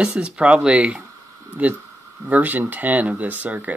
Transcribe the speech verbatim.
This is probably the version ten of this circuit.